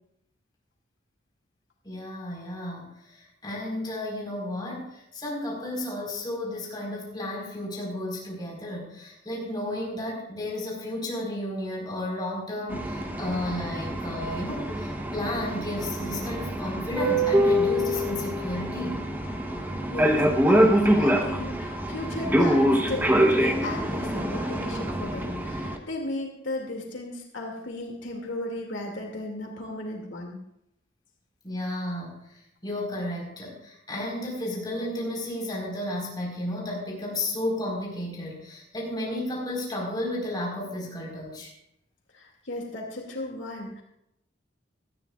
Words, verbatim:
Yeah, yeah. And uh, you know what? Some couples also this kind of plan future goals together, like knowing that there is a future reunion or long-term, uh, like uh, you know, plan gives this kind of confidence and reduces insecurity. الأبواب تغلق. Doors closing. They make the distance uh, feel temporary rather than a permanent one. Yeah, you're correct. And the physical intimacy is another aspect, you know, that becomes so complicated. Like many couples struggle with the lack of physical touch. Yes, that's a true one.